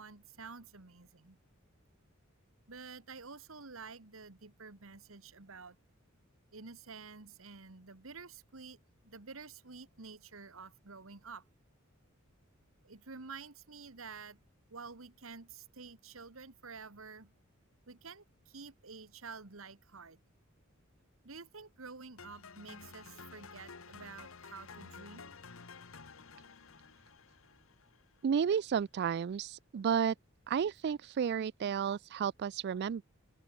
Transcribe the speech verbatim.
One sounds amazing. But I also like the deeper message about innocence and the bittersweet the bittersweet nature of growing up. It reminds me that while we can't stay children forever, we can keep a childlike heart. Do you think growing up makes us forget about how to dream? Maybe sometimes, but I think fairy tales help us remember.